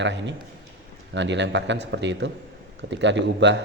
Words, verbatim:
merah ini nah, dilemparkan seperti itu. Ketika diubah